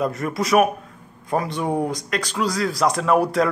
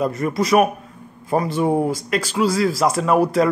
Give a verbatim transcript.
Tap joué Pouchon. Femme exclusive, ça c'est dans l'hôtel